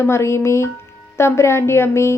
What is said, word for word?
മറിയമേ, തമ്പുരാൻ്റെ അമ്മേ,